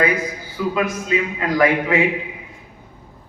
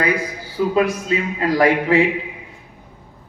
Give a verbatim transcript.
Nice, super slim and lightweight.